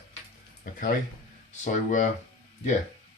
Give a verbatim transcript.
Okay, so uh, yeah,